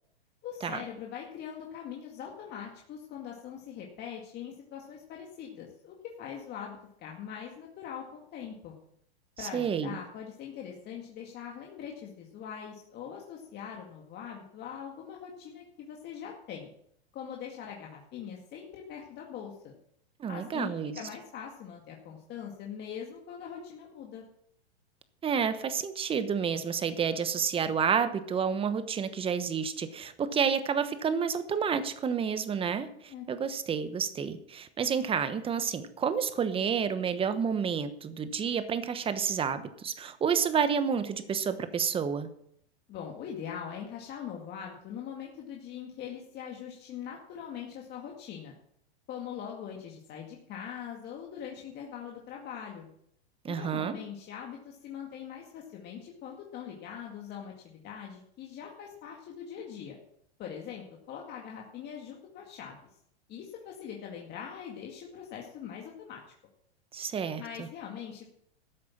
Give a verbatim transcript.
O Tá. cérebro vai criando caminhos automáticos quando a ação se repete em situações parecidas, o que faz o hábito ficar mais natural com o tempo. Para Sei. ajudar, pode ser interessante deixar lembretes visuais ou associar o novo hábito a alguma rotina que você já tem, como deixar a garrafinha sempre perto da bolsa. Ah, Assim, legal fica isso. mais fácil manter a constância, mesmo quando a rotina muda. É, faz sentido mesmo essa ideia de associar o hábito a uma rotina que já existe, porque aí acaba ficando mais automático mesmo, né? Eu gostei, gostei. Mas vem cá, então assim, como escolher o melhor momento do dia para encaixar esses hábitos? Ou isso varia muito de pessoa para pessoa? Bom, o ideal é encaixar o novo hábito no momento do dia em que ele se ajuste naturalmente à sua rotina, como logo antes de sair de casa ou durante o intervalo do trabalho. Aham. Normalmente, hábitos se mantêm mais facilmente quando estão ligados a uma atividade que já faz parte do dia a dia. Por exemplo, colocar a garrafinha junto com as chaves. Isso facilita lembrar e deixa o processo mais automático. Mas Certo. realmente